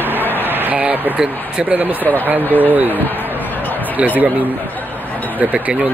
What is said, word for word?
Ah, porque siempre andamos trabajando y les digo, a mí de pequeño